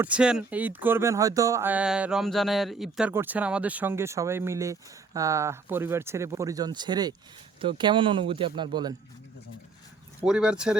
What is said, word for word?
করছেন, ঈদ করবেন হয়তো, রমজানের ইফতার করছেন আমাদের সঙ্গে সবাই মিলে পরিবার ছেড়ে পরিজন ছেড়ে, তো কেমন অনুভূতি আপনার বলেন? পরিবার ছেড়ে